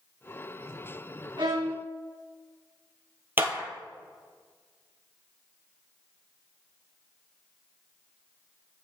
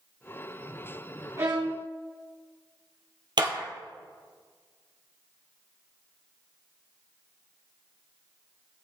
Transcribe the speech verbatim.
(no speech)